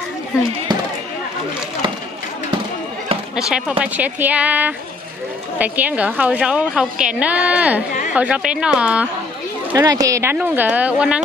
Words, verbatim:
ใช้พอปลาเชียเทียแต่เกี้ยงก็เขาเราเขาแก่นเนอะเขาเราเป็นหนอแล้วเราจะด้านนู้นก็วันนั้น